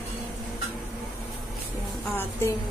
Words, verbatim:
yung ating